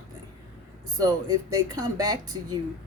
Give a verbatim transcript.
So if they come back to you